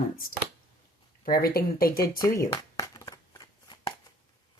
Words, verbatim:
for everything that they did to you.